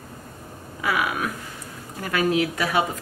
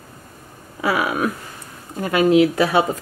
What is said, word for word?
Um, and if I need the help of